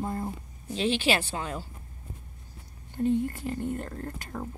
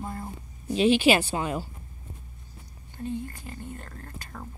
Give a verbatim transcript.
Smile. Yeah, he can't smile. Honey, you can't either. You're terrible.